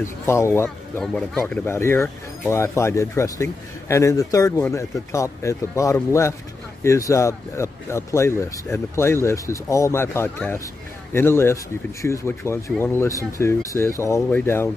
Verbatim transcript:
follow up on what I'm talking about here, or I find interesting. And in the third one at the top, at the bottom left, is uh, a, a playlist. And the playlist is all my podcasts in a list. You can choose which ones you want to listen to. This is all the way down